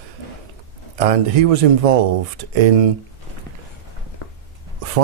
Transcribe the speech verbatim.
and he was involved in